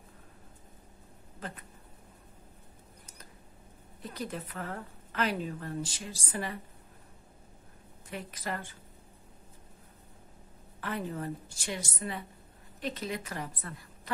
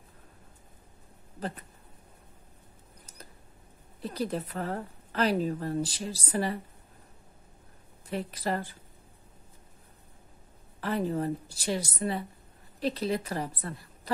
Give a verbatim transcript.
Bakın. İki defa aynı yuvanın içerisine tekrar aynı yuvanın içerisine ikili trabzan